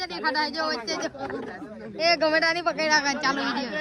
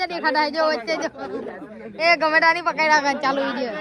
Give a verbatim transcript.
દેખાતા જો વચ્ચે જો એ ગમે તાની પકડ્યા ચાલુ વિડિયો